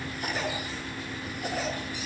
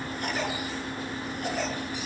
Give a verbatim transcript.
(no speech)